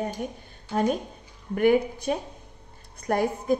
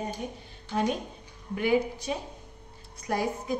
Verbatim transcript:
आहे आणि ब्रेडचे स्लाइस घेतले